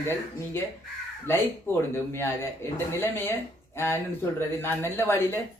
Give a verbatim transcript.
நீங்க லைக் போடுங்க. உண்மையாக எந்த நிலைமைய என்ன சொல்றது, நான் நல்ல வழியில